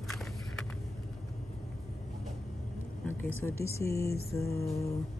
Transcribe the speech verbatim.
Okay, so this is uh,